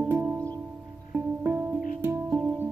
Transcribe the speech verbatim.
(no speech)